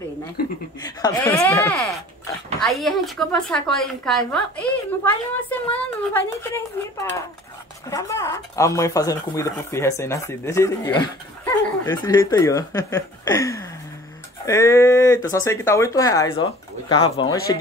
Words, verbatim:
né? É! Aí a gente compra uma sacola em casa e não vai nem uma semana, não, não vai nem três dias pra trabalhar. A mãe fazendo comida pro filho recém-nascido, desse jeito aqui, ó. Desse jeito aí, ó. Eita, só sei que tá oito reais, ó. O carvão, eu cheguei.